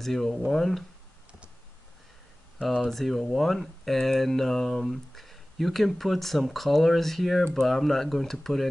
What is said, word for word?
zero one uh, zero one, and um, you can put some colors here, but I'm not going to put